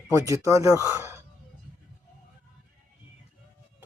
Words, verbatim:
По деталях